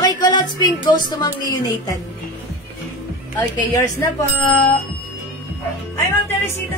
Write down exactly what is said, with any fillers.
Okay, Colats Pink goes to Ma'am Leo Nathan. Okay, yours na po. Ay, Ma'am Teresita,